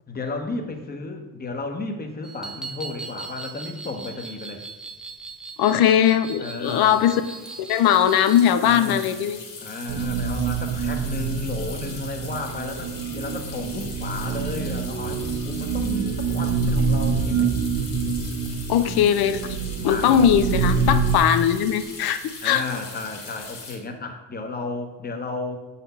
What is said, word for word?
เดี๋ยวเรารีบไปซื้อเดี๋ยวเรารีบไปซื้อฝาชิงโชคดีกว่าว่าแล้วก็รีบส่งไปรษณีย์ไปเลยโอเคเออเราไปซื้อไปเหมาน้ำแถวบ้านมาเลยดิอ่าไปเอามาสักแพ็คหนึ่งโหลหนึ่งอะไรว่าไปแล้วก็เดี๋ยวเราก็ส่งทุกฝาเลยแล้วก็มันต้องมีสักวันเป็นของเราใช่ไหมโอเคเลยค่ะมันต้องมีสิคะสักฝาหนึ่งใช่ไหมอ่าใช่ใช่โอเคงั้นอ่ะเดี๋ยวเราเดี๋ยวเรา